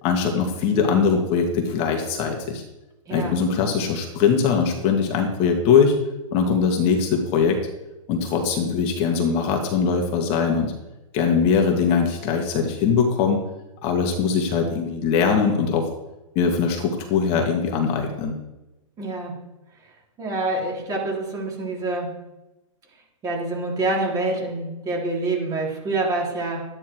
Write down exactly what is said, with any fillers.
anstatt noch viele andere Projekte gleichzeitig. Ja. Ich bin so ein klassischer Sprinter, dann sprinte ich ein Projekt durch und dann kommt das nächste Projekt und trotzdem würde ich gerne so ein Marathonläufer sein und gerne mehrere Dinge eigentlich gleichzeitig hinbekommen, aber das muss ich halt irgendwie lernen und auch mir von der Struktur her irgendwie aneignen. Ja, ja, ich glaube, das ist so ein bisschen diese ja, diese moderne Welt, in der wir leben, weil früher war es ja